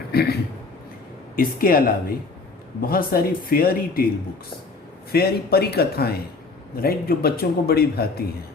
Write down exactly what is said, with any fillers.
इसके अलावे बहुत सारी फेयरी टेल बुक्स, फेयरी परी कथाएँ, राइट, जो बच्चों को बड़ी भाती हैं,